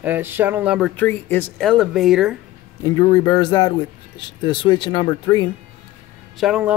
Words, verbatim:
Uh, channel number three is elevator, and you reverse that with the switch number three. Channel number